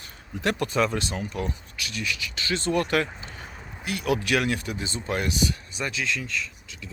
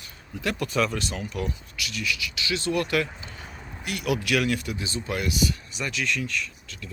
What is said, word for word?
I te potrawy są po trzydzieści trzy złote i oddzielnie wtedy zupa jest za dziesięć, czyli